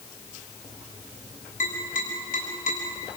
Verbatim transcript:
(no speech)